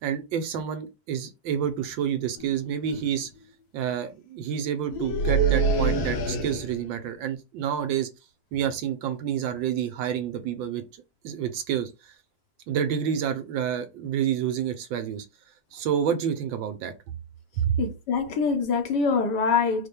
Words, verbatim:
And if someone is able to show you the skills, maybe he's uh, he's able to get that point that skills really matter. And nowadays we are seeing companies are really hiring the people with with skills. Their degrees are uh, really losing its values. So what do you think about that? Exactly, exactly, you're right.